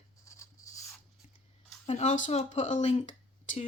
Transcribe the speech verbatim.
And also I'll put a link to